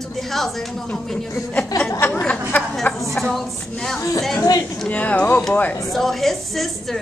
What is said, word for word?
to the house. I don't know how many of you have had durian. It has a strong smell. Scent. Yeah, oh boy. So his sister